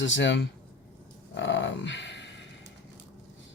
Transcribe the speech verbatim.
This is him. Um,